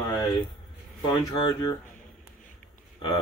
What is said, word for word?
My phone charger.